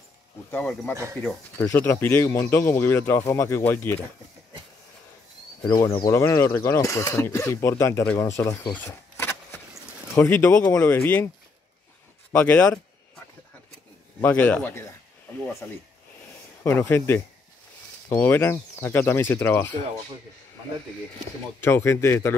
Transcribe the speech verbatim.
Gustavo el que más transpiró. Pero yo transpiré un montón, como que hubiera trabajado más que cualquiera. Pero bueno, por lo menos lo reconozco, es, es importante reconocer las cosas. Jorgito, ¿vos cómo lo ves? ¿Bien? ¿Va a quedar? Va a quedar. Algo va a quedar, algo va a salir. Bueno, gente, como verán, acá también se trabaja. Chao, gente, hasta luego.